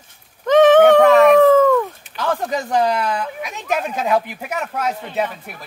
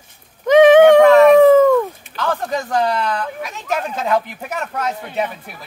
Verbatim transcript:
Woo! Prize. Also, because uh, I think Devin could help you. Pick out a prize for Devin, too.